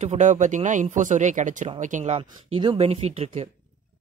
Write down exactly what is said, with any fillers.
ஃபுட்டாக பார்த்தீங்கன்னா இன்ஃபோஸ் வரையே கிடச்சிரும். ஓகேங்களா, இதுவும் பெனிஃபிட் இருக்குது.